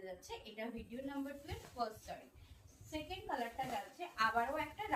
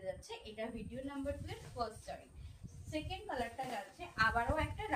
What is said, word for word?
যাচ্ছে, এটা video number two এর ফার্স্ট, সরি সেকেন্ড কালারটা যাচ্ছে আবারও একটা